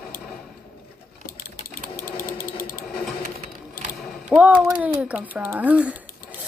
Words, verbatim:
Whoa, where did you come from?